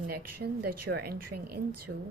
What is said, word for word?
connection that you're entering into